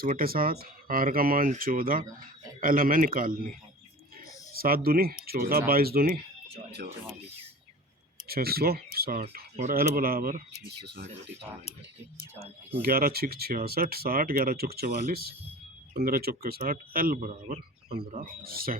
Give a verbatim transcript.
सात बटे सात, आर का मान चौदह, एल हमें निकालनी, सात दूनी चौदह, बाईस दूनी छः सौ साठ और एल बराबर ग्यारह छिक छियासठ, साठ, ग्यारह चौक चवालीस, पंद्रह चौक के साठ, एल बराबर पंद्रह सेंट।